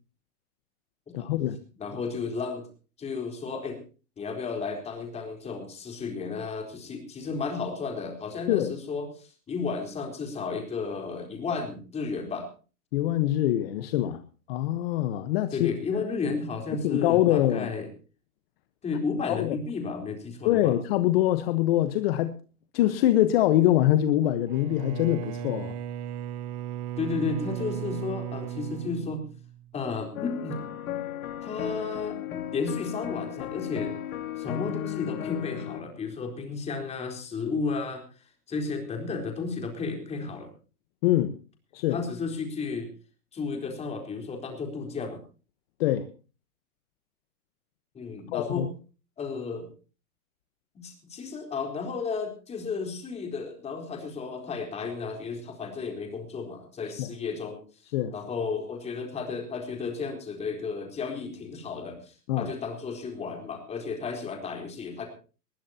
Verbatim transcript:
然后呢？然后就让就说，哎，你要不要来当一当这种试睡员啊？就其其实蛮好赚的，好像那时是说一晚上至少一个一万日元吧。一万日元是吗？哦，那其实对对，一万日元好像还挺高是大的，概对五百人民币吧，没有记错的对，话。差不多差不多，这个还就睡个觉，一个晚上就五百人民币，还真的不错哦。对对对，他就是说啊、其实就是说，呃，他连续三晚上，而且什么东西都配备好了，比如说冰箱啊、食物啊这些等等的东西都配配好了。嗯，是，他只是去去住一个三晚，比如说当做度假嘛。对，嗯，然放松，后呃，其其实啊，然后呢，就是睡的，然后他就说他也答应了，因为他反正也没工作嘛，在失是业中。然是后我觉得他的他觉得这样子的一个交易挺好的，他就啊，当做去玩嘛，而且他还喜欢打游戏，他